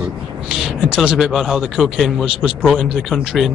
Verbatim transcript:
And tell us a bit about how the cocaine was, was brought into the country and